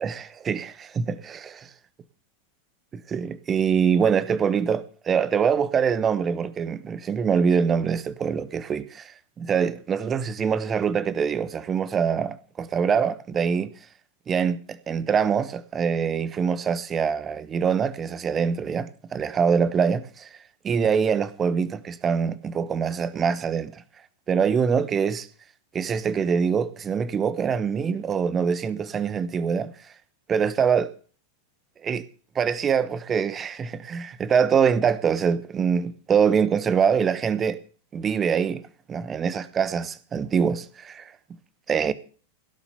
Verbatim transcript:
Sí. Sí. Y bueno, este pueblito, te, te voy a buscar el nombre porque siempre me olvido el nombre de este pueblo que fui. O sea, nosotros hicimos esa ruta que te digo, o sea, fuimos a Costa Brava, de ahí ya en- entramos eh, y fuimos hacia Girona, que es hacia adentro ya, alejado de la playa, y de ahí a los pueblitos que están un poco más, a- más adentro. Pero hay uno que es, que es este que te digo, si no me equivoco, eran mil o novecientos años de antigüedad, pero estaba y parecía pues que estaba todo intacto, o sea, mm, todo bien conservado y la gente vive ahí, ¿no? En esas casas antiguas. Eh,